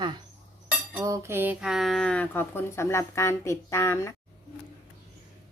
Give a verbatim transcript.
ค่ะโอเคค่ะขอบคุณสำหรับการติดตามนะ